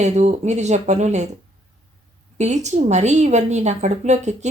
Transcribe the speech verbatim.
లేదు, మీరు చెప్పను లేదు. పిలిచి మరీ ఇవన్నీ నా కడుపులోకి ఎక్కి